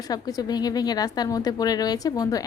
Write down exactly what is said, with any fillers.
সব কিছু ভেঙে ভেঙে রাস্তার মধ্যে পড়ে রয়েছে। বন্ধু